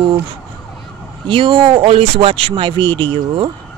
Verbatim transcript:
you always watch my video.